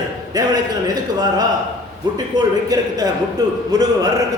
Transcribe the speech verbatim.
தேவாலயத்தில் நம்ம எதுக்கு வாரா? முட்டிக்கோள் வைக்கிறதுக்கு முட்டு முருகு வர்றதுக்கு